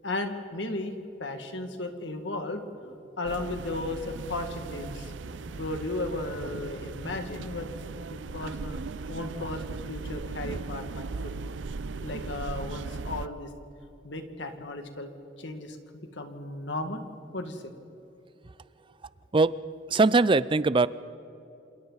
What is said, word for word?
And maybe passions will evolve along with those opportunities. Would you ever imagine what personal, own personal future career path might look like uh, once all these big technological changes become normal? What do you say? Well, sometimes I think about